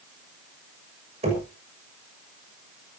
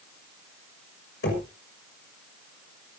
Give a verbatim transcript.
(no speech)